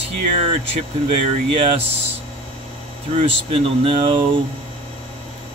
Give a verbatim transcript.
here. Chip conveyor, yes. Through spindle, no.